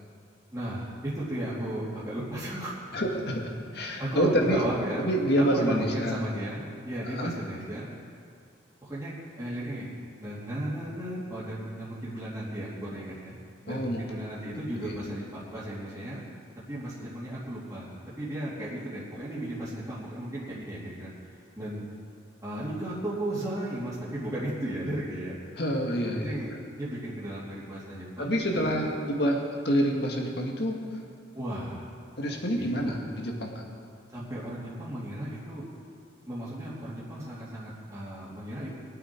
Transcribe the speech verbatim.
Nah, itu tuh yang aku agak lupa tuh. Aku Oh, tapi ketawa kan, tapi dia aku bahasa agak Indonesia? ngomongin sama dia iya, dia Heeh. bahasa Indonesia. Pokoknya, eee, liriknya gini, oh, dan yang Bukit Bulanan ya, aku baru inget ya. Dan Oh, Bukit Bulanan itu judul oke. bahasa Jepang bahasa Indonesianya, tapi yang bahasa Jepangnya aku lupa. Tapi dia kayak gitu deh, pokoknya dia bikin bahasa Jepang, pokoknya mungkin kayak gini ya kira-kira, dan arigatou gozaimasu, tapi bukan itu ya liriknya ya. Oh, iya Yang iya penting iya. dia bikin ke dalam bahasa Jepang Tapi setelah dan ubah ke lirik bahasa Jepang itu wah, responnya itu gimana di Jepang, Kak? sampai orang Jepang mengira itu me maksudnya orang Jepang sangat-sangat, eee, mengira itu